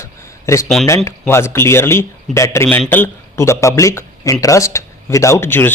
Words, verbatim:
Respondent was clearly detrimental to the public interest without jurisdiction.